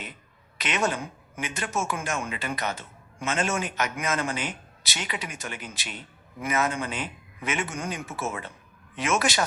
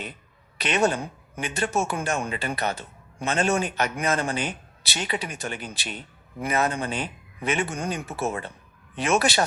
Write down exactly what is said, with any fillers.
కేవలం నిద్రపోకుండా ఉండటం కాదు, మనలోని అజ్ఞానమనే చీకటిని తొలగించి జ్ఞానమనే వెలుగును నింపుకోవడం. యోగశాస్త్రం